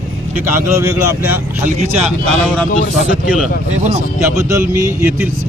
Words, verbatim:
एक आगळं वेगळं आपल्या हलगीच्या तालावर आमचं स्वागत केलं त्याबद्दल मी येथील